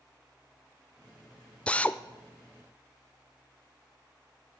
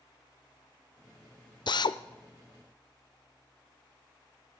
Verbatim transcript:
(no speech)